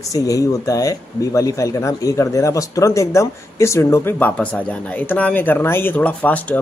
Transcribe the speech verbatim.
इससे यही होता है, बी वाली फाइल का नाम ए कर देना, बस तुरंत एकदम इस विंडो पे वापस आ जाना है। इतना हमें करना है, ये थोड़ा फास्ट